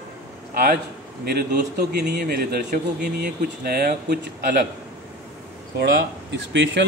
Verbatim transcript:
आज मेरे दोस्तों के लिए, मेरे दर्शकों के लिए कुछ नया, कुछ अलग, थोड़ा स्पेशल